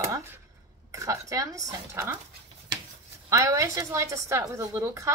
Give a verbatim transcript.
cut down the center. I always just like to start with a little cut